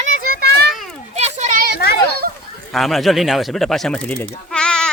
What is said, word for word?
હા હમણાં જો લઈને આવે છે બેટા, પાછામાંથી લઈ લેજો.